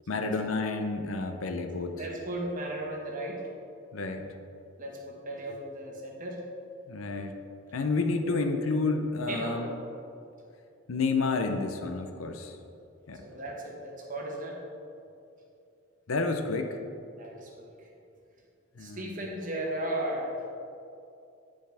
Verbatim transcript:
Maradona and uh, Pele both. Let's put Maradona on the right. Right. Let's put Pele on the center. Right. And we need to include Neymar. uh, Neymar in this one, of course. Yeah. So that's it. That squad is done. That was quick. That was quick. Stephen Gerrard.